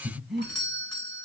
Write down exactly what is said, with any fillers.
(no speech)